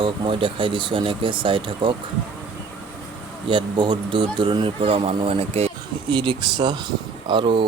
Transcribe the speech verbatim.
মই দেখাই দিছোঁ এনেকৈ চাই থাকক। ইয়াত বহুত দূৰ দূৰণিৰ পৰা মানুহ এনেকৈ ই ৰিক্সা আৰু